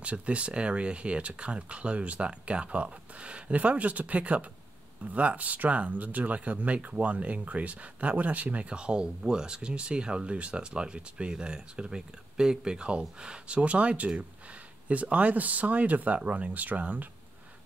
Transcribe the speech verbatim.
to this area here to kind of close that gap up. And if I were just to pick up that strand and do like a make one increase, that would actually make a hole worse, because you see how loose that's likely to be there. It's going to be a big, big hole. So what I do is either side of that running strand,